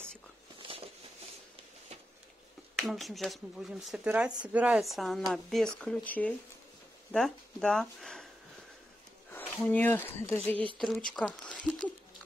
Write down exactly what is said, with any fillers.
В общем, сейчас мы будем собирать. Собирается она без ключей. Да? Да. У нее даже есть ручка.